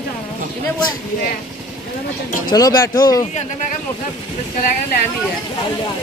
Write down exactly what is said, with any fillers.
चलो बैठो।